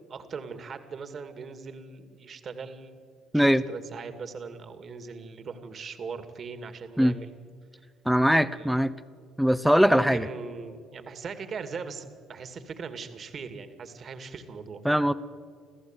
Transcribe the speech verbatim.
اكتر من حد مثلا بينزل يشتغل ايوه ثمان ساعات مثلا، او ينزل يروح مشوار فين عشان امم يعمل. انا معاك معاك، بس هقول لك على ممكن حاجه. يعني بحسها كده كده ارزاق، بس بحس الفكره مش مش فير، يعني حاسس في حاجه مش فير في الموضوع. فاهم قصدي؟